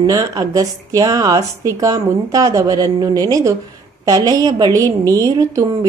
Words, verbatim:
ಅಗಸ್ತ್ಯ, ಆಸ್ತಿಕ ಮುಂತಾದವರನ್ನು ನೆನೆದು ತಲೆಯ ಬಳಿ ನೀರು ತುಂಬಿ